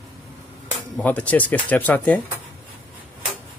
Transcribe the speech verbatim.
बहुत अच्छे इसके स्टेप्स आते हैं।